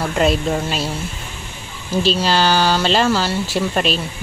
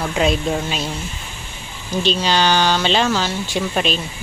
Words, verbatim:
driver na yun. Hindi nga malaman, siyempre